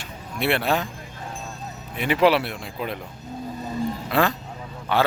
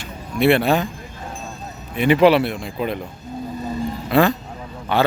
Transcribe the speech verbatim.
నీవేనా? ఎన్ని పొలం మీద ఉన్నాయి కోడలు?